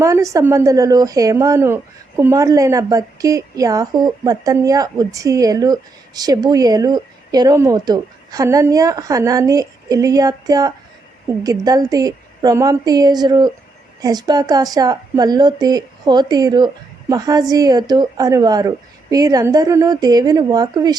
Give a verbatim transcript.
హేమాను సంబంధులలో హేమాను కుమారులైన బక్కి, యాహు, మత్తన్య, ఉజ్జీయేలు, షెబూయేలు, యెరోమోతు, హనన్య, హనాని, ఎలియాత్య, గిద్దల్తి, రొమాంతియేజరు, హెష్బాకాష, మల్లోతి, హోతీరు, మహాజీయోతు అనువారు. వీరందరూ దేవుని వాక్కు